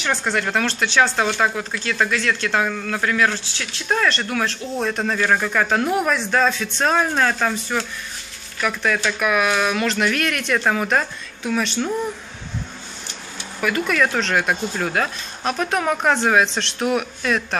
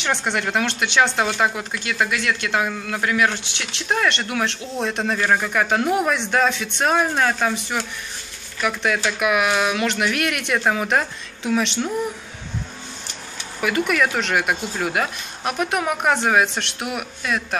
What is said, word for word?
рассказать, потому что часто вот так вот какие-то газетки, там, например, читаешь и думаешь, о, это, наверное, какая-то новость, да, официальная, там все как-то это, можно верить этому, да, думаешь, ну, пойду-ка я тоже это куплю, да, а потом оказывается, что это